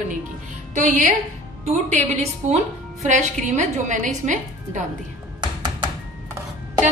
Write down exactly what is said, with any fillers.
बनेगी। तो ये to table spoon fresh cream है जो मैंने इसमें डाल दी।